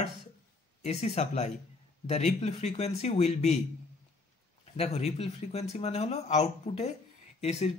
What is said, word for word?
AC supply the ripple frequency will be দেখো ripple frequency মানে হলো আউটপুটে এসির